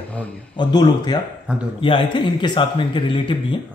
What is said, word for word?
और दो लोग थे आप? हाँ, दो लोग। ये आए थे, इनके साथ में इनके रिलेटिव भी हैं?